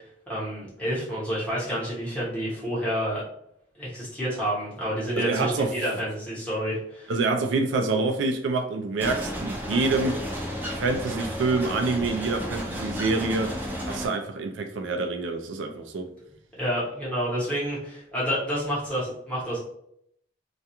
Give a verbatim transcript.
ähm, Elfen und so. Ich weiß gar nicht, inwiefern die vorher existiert haben, aber die sind ja Also er hat inzwischen es in jeder auf, Fantasy-Story. also er hat es auf jeden Fall sauerfähig gemacht und du merkst, in jedem Fantasy-Film, Anime, in jeder Fantasy-Serie hast du einfach Impact von Herr der Ringe. Das ist einfach so. Ja, genau. Deswegen, äh, da- das macht das, macht das